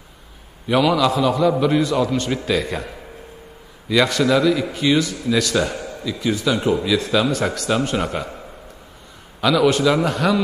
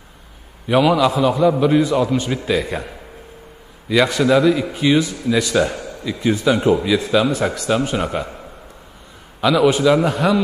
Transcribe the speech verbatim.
Yomon axloqlar bir yuz oltmish bitta ekan. Yaxshilari ikki yuz nechta? ikki yuz dan ko'p, yetti tami, sakkiz tami shunaqa. Ana o'shalarni ham